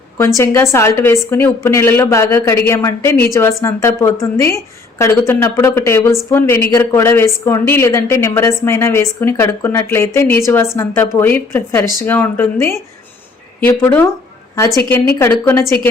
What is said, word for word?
కొంచెంగా సాల్ట్ వేసుకుని ఉప్పు నీళ్ళలో బాగా కడిగామంటే నీచు వాసన అంతా పోతుంది. కడుగుతున్నప్పుడు ఒక టేబుల్ స్పూన్ వెనిగర్ కూడా వేసుకోండి, లేదంటే నిమ్మరసమైనా వేసుకుని కడుక్కున్నట్లయితే నీచు వాసన అంతా పోయి ఫ్రెష్గా ఉంటుంది. ఇప్పుడు ఆ చికెన్ని కడుక్కున్న చికెన్